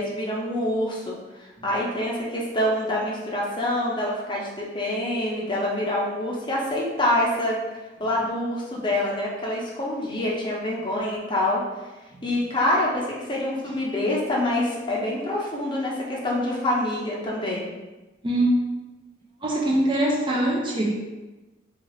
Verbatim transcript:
viram um urso. Aí tem essa questão da menstruação, dela ficar de T P M, dela virar um urso e aceitar essa lado urso dela, né? Porque ela escondia, tinha vergonha e tal. E, cara, eu pensei que seria um filme besta, mas é bem profundo nessa questão de família também. Hum, nossa, que interessante.